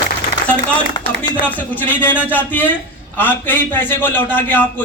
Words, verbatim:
सरकार अपनी तरफ से कुछ नहीं देना चाहती है, आपके ही पैसे को लौटा के आपको